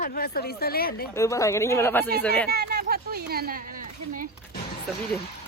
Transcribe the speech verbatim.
มาสวิตเซอร์แลนด์เด้อเออมาหากันนี่มาแล้วมาสวิตเซอร์แลนด์น่าๆพ่อตุ้ยน่ะๆใช่ไหมสวีเดน